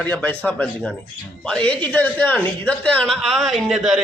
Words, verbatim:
ਸਾਡੀਆਂ ਬੈਸਾਂ ਪੈਂਦੀਆਂ ਨੇ, ਪਰ ਇਹ ਚੀਜ਼ਾਂ 'ਚ ਧਿਆਨ ਨਹੀਂ ਜਿਹਦਾ ਧਿਆਨ ਆ ਇੰਨੇ ਦਾਇਰੇ